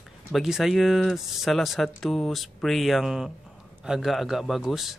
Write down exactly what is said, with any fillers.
Bagi saya salah satu spray yang agak-agak bagus